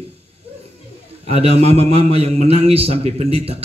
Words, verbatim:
Ada mama-mama yang menangis sampai pendeta